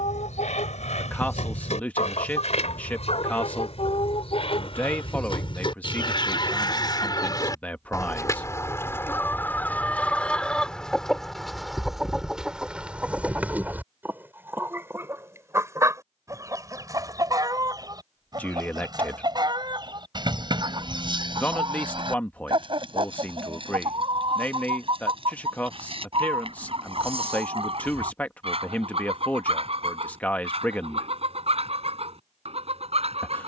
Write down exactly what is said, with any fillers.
The castle saluting the ship, and the ship the castle. On the day following they proceeded to examine the contents of their prize. Duly elected. But on at least one point all seemed to agree, namely that Chichikov's appearance and conversation were too respectable for him to be a forger or a disguised brigand.